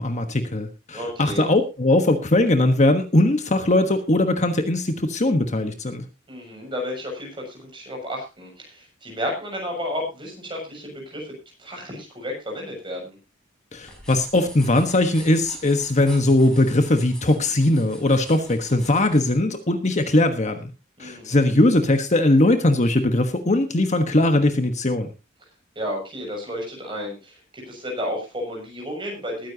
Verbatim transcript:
am Artikel. Achte Okay. auch darauf, ob Quellen genannt werden und Fachleute oder bekannte Institutionen beteiligt sind. Mhm, da werde ich auf jeden Fall zukünftig drauf achten. Wie merkt man denn aber, ob wissenschaftliche Begriffe fachlich korrekt verwendet werden? Was oft ein Warnzeichen ist, ist, wenn so Begriffe wie Toxine oder Stoffwechsel vage sind und nicht erklärt werden. Mhm. Seriöse Texte erläutern solche Begriffe und liefern klare Definitionen. Ja, okay, das leuchtet ein. Gibt es denn da auch Formulierungen, bei denen